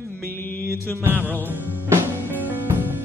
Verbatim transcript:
Me tomorrow.